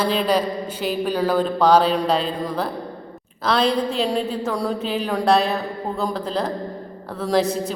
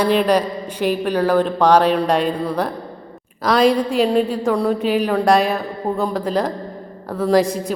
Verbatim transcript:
ആനയുടെ ഷേപ്പിലുള്ള ഒരു പാറയുണ്ടായിരുന്നത്. ആയിരത്തി എണ്ണൂറ്റി തൊണ്ണൂറ്റി ഏഴിലുണ്ടായ ഭൂകമ്പത്തിൽ അത് നശിച്ചു